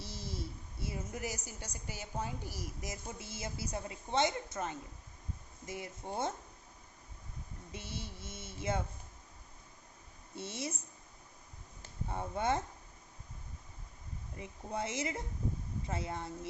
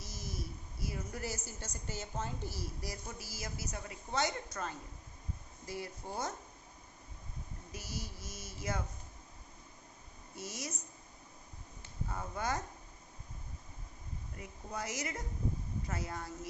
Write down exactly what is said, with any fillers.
ఈ ఈ రెండు రేస్ ఇంటర్సెక్ట్ అయ్యే పాయింట్ ఈ. There four DEF is our required triangle. There four DEF is our required triangle.